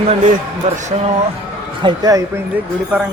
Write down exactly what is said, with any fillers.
దర్శనం అయితే అయిపోయింది. గుడి పరంగా